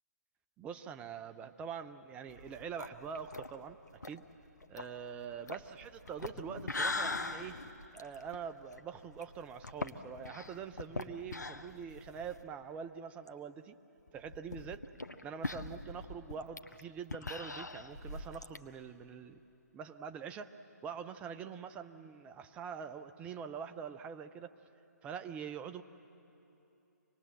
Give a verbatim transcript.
بص انا ب- طبعا يعني العيله بحبها اكتر طبعا اكيد. أه بس في حته تقضيه الوقت بصراحه يعني انا ايه، أه انا ب- بخرج اكتر مع اصحابي بصراحه، يعني حتى ده مسبب لي ايه، مسبب لي خناقات مع والدي مثلا او والدتي في الحته دي بالذات. ان انا مثلا ممكن اخرج واقعد كتير جدا بره البيت، يعني ممكن مثلا اخرج من ال... من ال... مثلا بعد العشاء، واقعد مثلا اجي لهم مثلا على الساعه او اتنين ولا واحده ولا حاجه زي كده، فلا يقعدوا